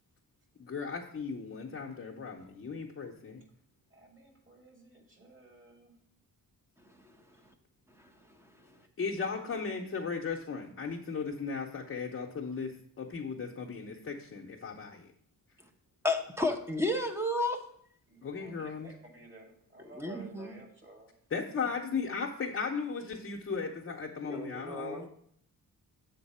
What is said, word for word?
Girl, I see you one time during prom. You ain't present. I'm in present, child. Is y'all coming to Red Dress Run? I need to know this now so I can add y'all to the list of people that's gonna be in this section if I buy it. Uh, put, yeah, girl. Okay, girl. Mm-hmm. That's fine. I just need. I think I knew it was just you two at the time, at the moment, y'all.